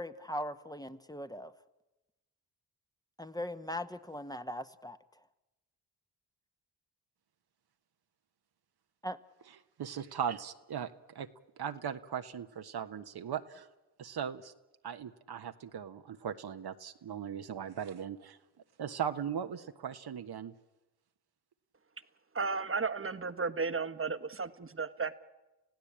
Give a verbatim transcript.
very powerfully intuitive and very magical in that aspect. Uh, this is Todd. Uh, I, I've got a question for sovereignty. What? So I I have to go. Unfortunately, that's the only reason why I butted in. Uh, Sovereign, what was the question again? Um, I don't remember verbatim, but it was something to the effect